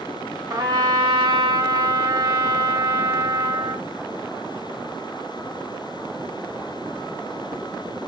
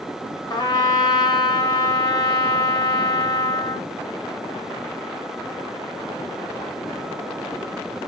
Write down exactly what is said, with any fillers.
(no speech)